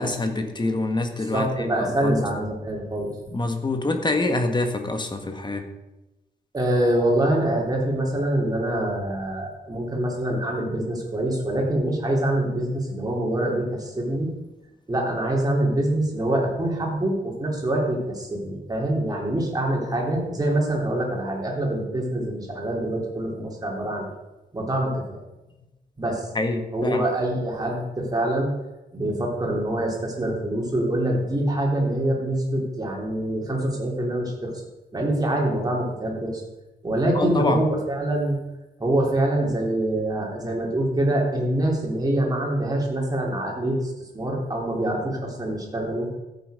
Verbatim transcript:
اسهل بكتير، والناس دلوقتي صح، بقى سلس بطلت. عن زمان خالص. مظبوط. وانت ايه اهدافك اصلا في الحياة؟ أه والله أنا أهدافي مثلا إن أنا ممكن مثلا أعمل بيزنس كويس، ولكن مش عايز أعمل بيزنس اللي هو مجرد يكسبني. لا، أنا عايز أعمل بيزنس اللي هو أكون حابه وفي نفس الوقت يكسبني، فاهم؟ يعني مش أعمل حاجة زي مثلا، هقول لك على حاجة، أغلب البيزنس اللي شغال دلوقتي كله في مصر عبارة عن إيه؟ مطاعم وكافيهات بس. حقيقي هو فعلا. أي حد فعلا بيفكر إن هو يستثمر فلوسه يقول لك دي الحاجة اللي هي بنسبة يعني خمسة وتسعين في المية مش هتخسر، مع إن في عادي مطاعم وكافيهات بتخسر. اه ولكن هو طبعا. فعلا هو فعلا زي زي ما تقول كده، الناس اللي هي ما عندهاش مثلا عقلية استثمار أو ما بيعرفوش أصلا يشتغلوا